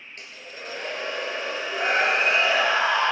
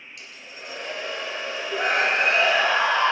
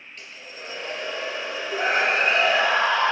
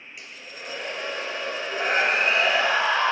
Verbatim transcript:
(no speech)